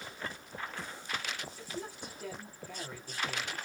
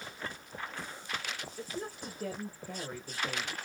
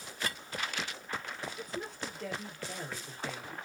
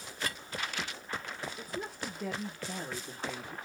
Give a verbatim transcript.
It's not a damn fairy, the thing.